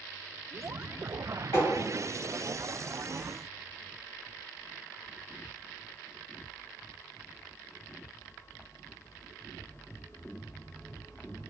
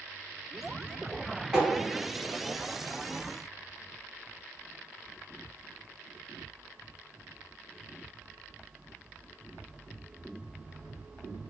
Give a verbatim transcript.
(no speech)